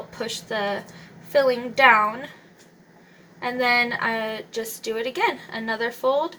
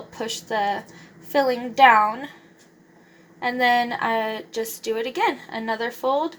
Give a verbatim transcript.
push the filling down, and then I just do it again, another fold,